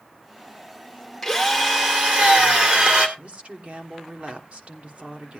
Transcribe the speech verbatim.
Mister Gamble relapsed into thought again.